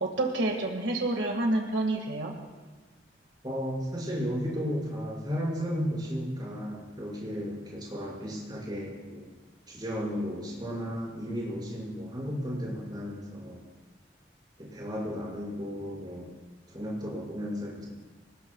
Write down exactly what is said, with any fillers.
어떻게 좀 해소를 하는 편이세요? 어, 사실 여기도 다 사람 사는 곳이니까 여기에 이렇게 저랑 비슷하게 뭐 주재원으로 오시거나 이민 오신 뭐 한국 분들 만나면서 이렇게 대화도 나누고 뭐 저녁도 먹으면서 이제